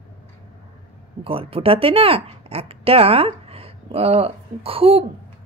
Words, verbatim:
গল্পটাতে না একটা খুব